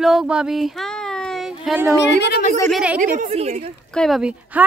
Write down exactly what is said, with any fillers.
लोग भाभी hi hello मेरा मेरा मतलब मेरा एक पेप्सी है। कई भाभी हाय